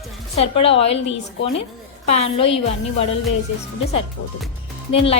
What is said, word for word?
సరిపడా ఆయిల్ తీసుకొని ప్యాన్లో ఇవన్నీ వడలు వేసేసుకుంటే సరిపోతుంది. నేను